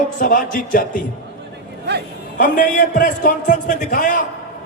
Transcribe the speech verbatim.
लोकसभा जीत जाती है। हमने ये प्रेस कॉन्फ्रेंस में दिखाया